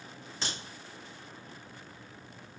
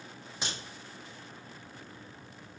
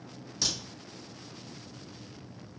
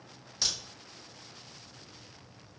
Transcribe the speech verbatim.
(no speech)